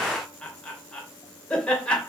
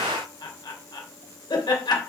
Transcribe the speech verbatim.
(no speech)